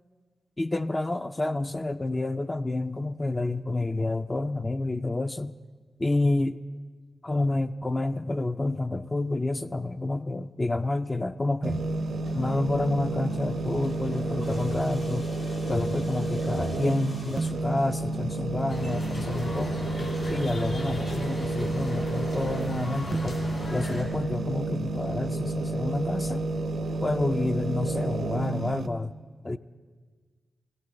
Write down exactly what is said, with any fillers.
Y temprano, o sea, no sé, dependiendo también como que de la disponibilidad de todos los amigos y todo eso. Y como me comentas que le gusta bastante el fútbol y eso también como que, digamos, alquilar como que unas dos horas en una cancha de fútbol, disfrutar un rato, luego pues como que cada quien ir a su casa, echarse un baño, descansar un poco, y ya luego en la noche como que se reunir con todo nuevamente, pues, y así la cuestión como que cuadrarse, si hacer una casa, pues, o ir, no sé, a jugar o algo, a